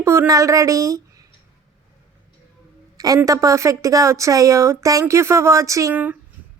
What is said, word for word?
పూర్ణాలు రెడీ. ఎంత పర్ఫెక్ట్గా వచ్చాయో. Thank you for watching.